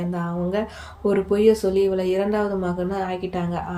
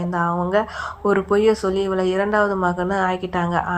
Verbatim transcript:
இந்த அவங்க ஒரு பொய்யை சொல்லி இவளை இரண்டாவது மகன்னு ஆக்கிட்டாங்க.